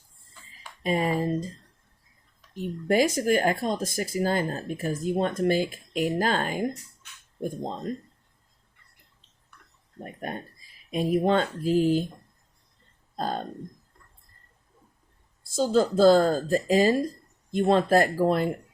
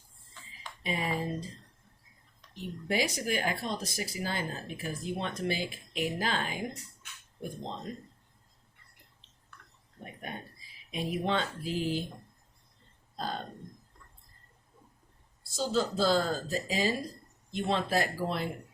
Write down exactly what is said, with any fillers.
And you basically, I call it the sixty-nine knot because you want to make a nine with one, like that. And you want the, um, so the, the, the end, you want that going